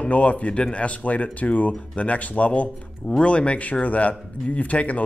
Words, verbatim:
know if you didn't escalate it to the next level, really make sure that you've taken those